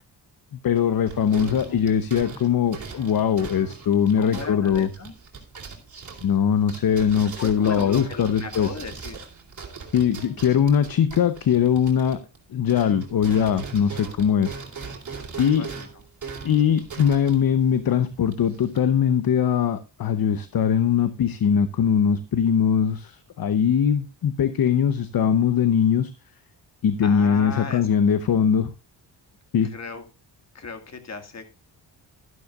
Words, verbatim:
pero re famosa, y yo decía como, wow, esto me ¿Cómo se llama recordó, eso? no, no sé, no, pues Bueno, la voy bueno, a lo que, buscar lo que me acabo de después. decir. Y qu- quiero una chica, quiero una Yal o ya, no sé cómo es. Y, Bueno, y me, me, me transportó totalmente a, a yo estar en una piscina con unos primos ahí pequeños, estábamos de niños y tenían esa ah, es, canción de fondo. Sí, creo, creo que ya sé